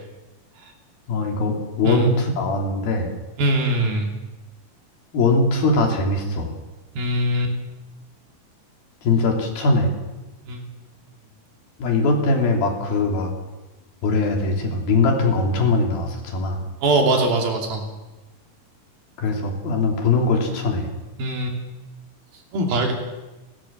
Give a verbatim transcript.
어, 이거 원, 투 음. 나왔는데 음. 원, 투 다 재밌어. 음. 진짜 추천해. 음. 막 이것 때문에 막 그 막 뭐라 해야 되지? 막 밈 같은 거 엄청 많이 나왔었잖아. 어, 맞아, 맞아, 맞아. 그래서 나는 보는 걸 추천해. 음. 한번 봐야겠다.